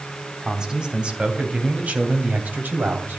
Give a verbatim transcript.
Constance then spoke of giving the children the extra two hours